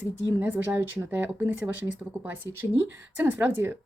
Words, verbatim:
свій дім, незважаючи на те, опиниться ваше місто в окупації чи ні, це насправді